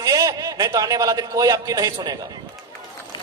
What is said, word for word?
नहीं तो आने वाला दिन कोई आपकी नहीं सुनेगा।